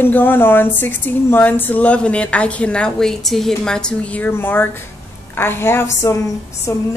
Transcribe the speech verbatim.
Been going on sixteen months, loving it. I cannot wait to hit my two year mark. I have some some